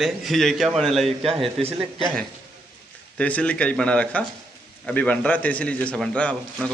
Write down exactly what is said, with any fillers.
ये क्या बने लगा, ये क्या है, तेसिली क्या है, तेसिली कई बना रखा, अभी बन रहा है तेसिली जैसा बन रहा है। अब अपना